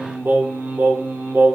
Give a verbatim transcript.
bom bom bom